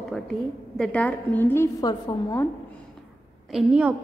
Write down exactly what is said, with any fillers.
property that are mainly performed on any